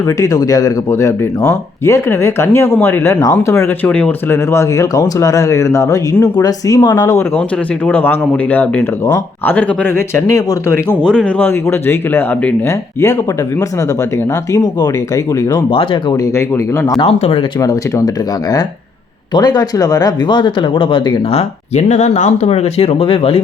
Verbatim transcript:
வெற்றி தொகுதியாக இருக்க போகுது அப்படின்னும், ஏற்கனவே கன்னியாகுமரியில் நாம் தமிழர் கட்சியுடைய ஒரு சில நிர்வாகிகள் கவுன்சிலராக இருந்தாலும் இன்னும் கூட சீமானால ஒரு கவுன்சிலர் சீட்டு கூட வாங்க முடியல அப்படின்றதும், அதற்கு பிறகு சென்னையை பொறுத்த வரைக்கும் ஒரு நிர்வாகி கூட ஜெயிக்கல அப்படின்னு ஏகப்பட்ட விமர்சனத்தை பார்த்தீங்கன்னா திமுகவுடைய கைகூலிகளும் பாஜகவுடைய கைகூலிகளும் நாம் தமிழர் கட்சி மேலே வச்சுட்டு வந்துட்டு இருக்காங்க. தொலைக்காட்சியில் வர விவாதத்தில் கூட பார்த்தீங்கன்னா என்னதான் நாம் தமிழர் கட்சி ரொம்பவே வலி